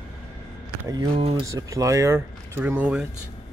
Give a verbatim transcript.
I use a plier to remove it.